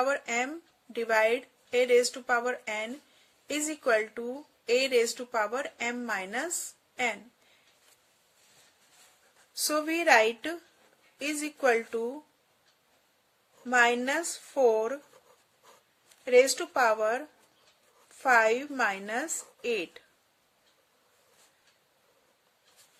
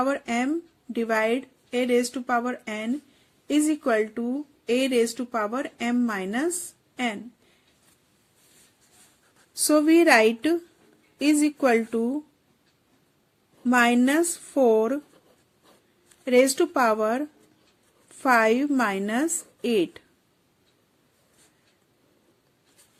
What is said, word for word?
power m divide a raised to power n is equal to a raised to power m minus n. So we write is equal to minus four raised to power five minus eight.